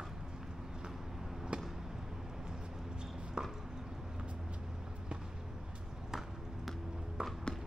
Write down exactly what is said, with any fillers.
(no speech)